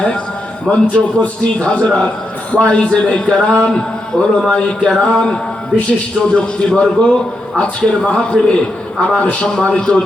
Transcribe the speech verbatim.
মঞ্চ উপস্থিত হযরত ওয়াইজেনে কেরাম, উলামায়ে কেরাম, বিশিষ্ট ব্যক্তিবর্গ, আজকের মাহফিলে আমার সম্মানিত